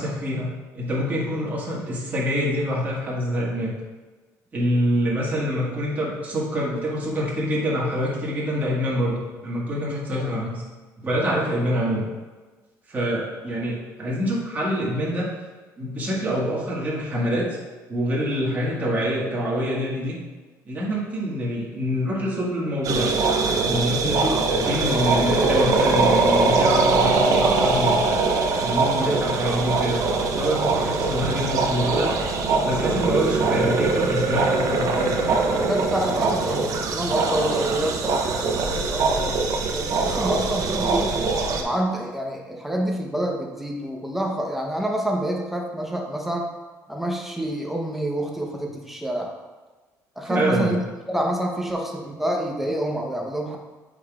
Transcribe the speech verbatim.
فيها، أنت ممكن يكون أصلًا السجاير دي لوحدها في حد ذاتها إدمان. ال مثلًا لمّا تكون أنت سُكّر بتاكل سُكّر كتير جدًا أو حلويات كتير جدًا ده إدمان برضه، لمّا تكون أنت مش هتسيطر على نفسك. وبدأت أعرف الإدمان عمومًا. فيعني عايزين نشوف حل الإدمان ده بشكل أو بآخر غير الحملات وغير الحاجات التوعية التوعوية دي دي، إن إحنا ممكن يعني نروح لصلب الموضوع ده. يعني مثلًا نشوف إيه اللي محتاجه عند يعني الحاجات دي في البلد بتزيد وكلها خ يعني أنا مثلًا بقيت أخاف مش مثلًا أمشّي أمي وأختي وخطيبتي في الشارع، أخاف مثلًا يبقى فعلًا في الشارع مثلًا في شخص من ده يضايقهم أو يعمل لهم ح